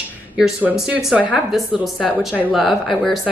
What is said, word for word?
your swimsuit. So I have this little set, which I love. I wear a size